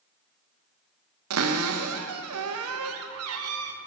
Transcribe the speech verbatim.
(no speech)